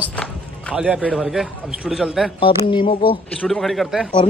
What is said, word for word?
खा लिया पेट भर के, अब स्टूडियो चलते हैं और अपनी नीमो को स्टूडियो में खड़ी करते हैं और